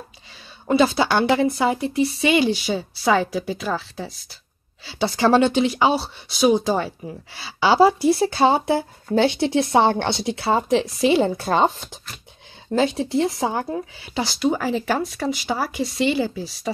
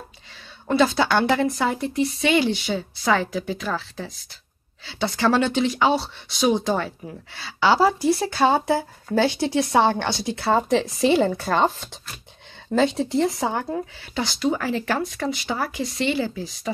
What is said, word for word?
und auf der anderen Seite die seelische Seite betrachtest. Das kann man natürlich auch so deuten. Aber diese Karte möchte dir sagen, also die Karte Seelenkraft, möchte dir sagen, dass du eine ganz, ganz starke Seele bist,